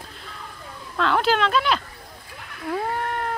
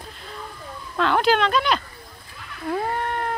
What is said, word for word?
Mau dia makan ya? Hmm.